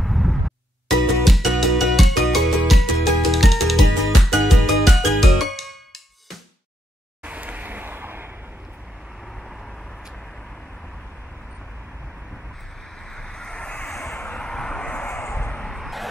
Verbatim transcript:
(no speech)